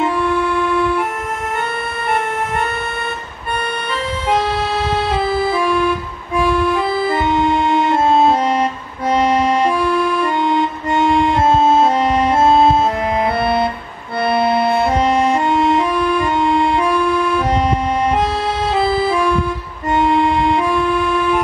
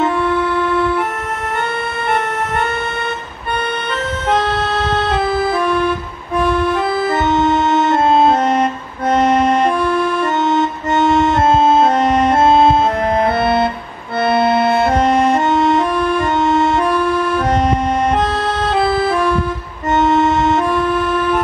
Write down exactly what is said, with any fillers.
(no speech)